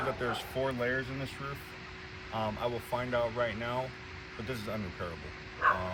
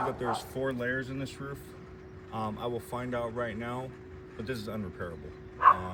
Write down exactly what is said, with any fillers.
But there's four layers in this roof. Um, I will find out right now, but this is unrepairable. Um,